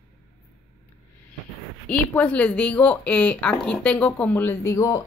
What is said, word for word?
Y pues les digo, eh, aquí tengo, como les digo,